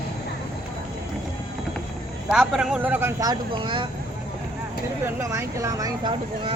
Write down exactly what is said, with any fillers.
சாப்பிட்றவங்க உள்ள உட்காந்து சாப்பிட்டு போங்க. திருப்பி எல்லாம் வாங்கிக்கலாம், வாங்கி சாப்பிட்டு போங்க.